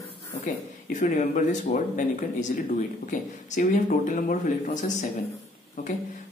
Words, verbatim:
Okay, if you remember this word, then you can easily do it. Okay, see, we have total number of electrons as seven. Okay,